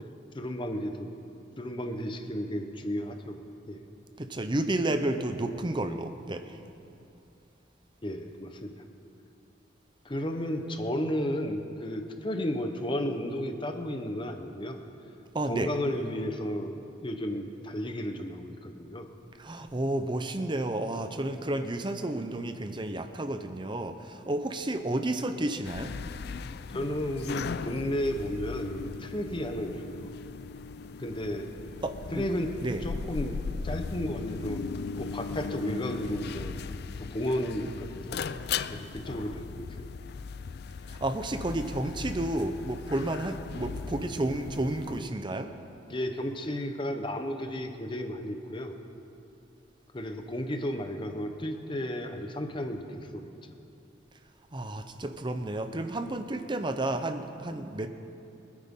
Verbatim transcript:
주름 방지도 주름 방지 시키는 게 중요하죠. 예. 그렇죠. 유브이 레벨도 높은 걸로. 네. 예, 맞습니다. 그러면 저는 그 특별히 뭐 좋아하는 운동이 따로 있는 건 아니고요. 어, 건강을 네. 위해서 요즘 달리기를 좀 하고 있거든요. 오, 멋있네요. 와, 저는 그런 유산소 운동이 굉장히 약하거든요. 어, 혹시 어디서 뛰시나요? 저는 우리 동네에 보면 트랙이 하나 있어요. 근데 어, 트랙은 네. 조금 짧은 것 같아도 뭐 바깥쪽 외곽에 있는 공원 그쪽으로 가고 있어요. 아, 혹시 거기 경치도 뭐 볼만한, 뭐 보기 좋은 좋은 곳인가요? 예, 경치가 나무들이 굉장히 많이 있고요. 그래서 공기도 맑아서 뛸 때 아주 상쾌함을 느낄 수 있죠. 아, 진짜 부럽네요. 그럼 한 번 뛸 때마다 한 한 몇